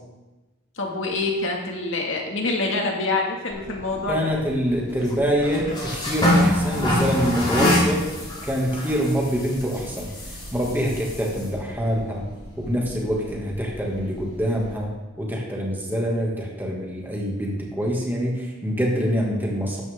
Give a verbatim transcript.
طب وإيه كانت ال مين اللي غلب يعني في في الموضوع ده؟ كانت الترباية كتير أحسن للزلمة المتوسط، كان كتير مربي بنته أحسن، مربيها كيف تعتمد على حالها وبنفس الوقت إنها تحترم اللي قدامها وتحترم الزلمة وتحترم أي بنت كويسة، يعني مقدر نعمة المصر.